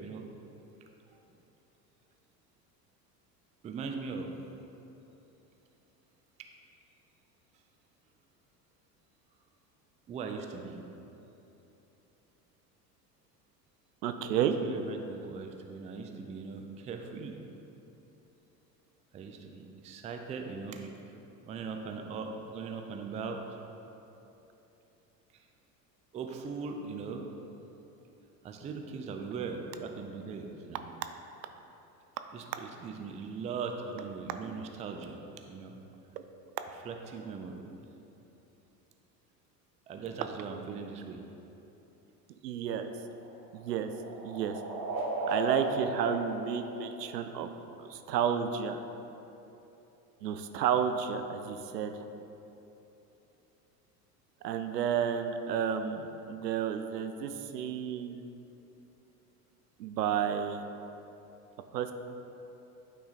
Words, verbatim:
reminds me of who I used to be. Okay. Reminds me of who I used to be. And I used to be, you know, carefree. I used to be excited, you know, running up and up, going up and about, hopeful, you know, as little kids that we were back in the days, you know. This place gives me a lot of memory, you know, nostalgia, you know, reflective memory. I guess that's why I'm feeling this way. Yes, yes, yes. I like it how you made mention of nostalgia. Nostalgia, as you said. And then um, there, there's this scene by a person